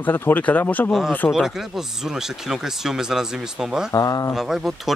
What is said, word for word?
Когда торик когда можно было сорта? Торик не, бо зур меше, килонка сиём мезанад зимистон ба. Ана вай бо